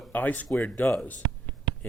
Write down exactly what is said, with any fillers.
I squared does